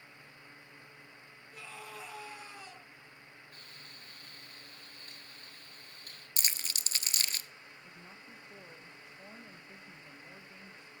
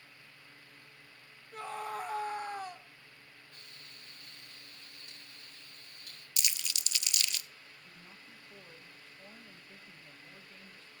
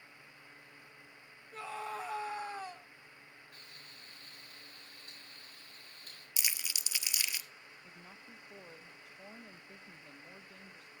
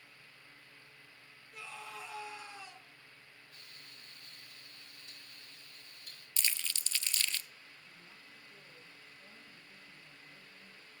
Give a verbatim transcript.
Ignacy Ford, born in Birmingham, Oregon,